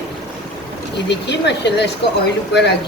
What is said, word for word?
ये देखिए माशाल्लाह इसका ऑयल ऊपर आ गया।